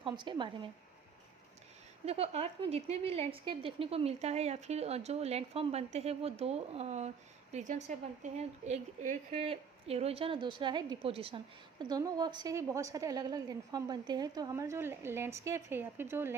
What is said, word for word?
Forms के बारे में। देखो अर्थ में जितने भी लैंडस्केप देखने को मिलता है या फिर जो लैंडफॉर्म बनते हैं वो दो रीजन से बनते हैं, एक एक है एरोजन और दूसरा है डिपोजिशन। तो दोनों वर्क से ही बहुत सारे अलग अलग लैंडफॉर्म बनते हैं। तो हमारा जो लैंडस्केप है या फिर जो